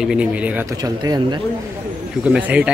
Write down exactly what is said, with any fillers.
भी नहीं मिलेगा तो चलते हैं अंदर, क्योंकि मैं सही टाइम